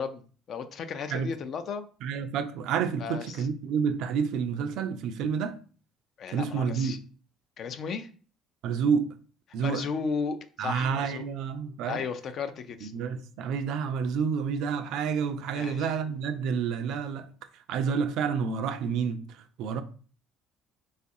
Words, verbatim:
طب لو أنت فاكر الحتة عارف ديّة اللقطة أيوه فاكره، عارف الكوتش كان بس اسمه إيه بالتحديد في المسلسل في الفيلم ده؟ آآ كان لأ اسمه مرزوق. معلش، كان اسمه إيه؟ مرزوق، زوقة، مرزوق صح مرزوق، أيوه أيوه فاهم؟ افتكرت كده. بس ما ليش دعوة مرزوق ما ليش دعوة بحاجة وحاجة لا، ماشي. لأ بجد ال لا، لأ، عايز أقول لك فعلًا هو راح لمين؟ هو راح